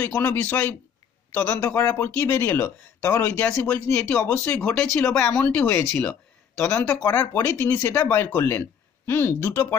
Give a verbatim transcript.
কোনো বিষয় তদন্ত করার পর কী বেরিয়ে এলো? তখন ঐতিহাসিক বলছেন এটি অবশ্যই ঘটেছিল বা এমনটি হয়েছিল। তদন্ত করার পরেই তিনি সেটা বের করলেন। হুম দুটো